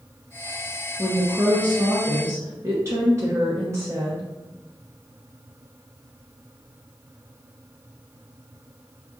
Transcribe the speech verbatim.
When the crow saw this, it turned to her and said,